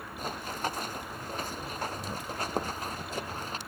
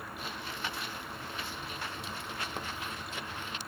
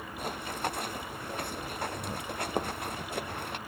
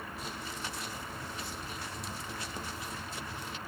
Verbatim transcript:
(no speech)